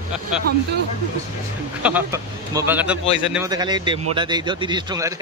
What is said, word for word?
हम तो मो पाखे तो पैसा नहीं मत खाली डेमोटा दे दियो तीस टଙ୍କା